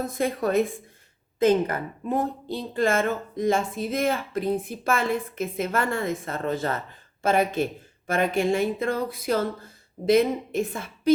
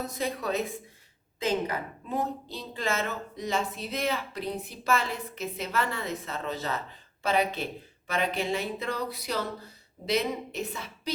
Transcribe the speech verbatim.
consejo es tengan muy en claro las ideas principales que se van a desarrollar. ¿Para qué? Para que en la introducción den esas pistas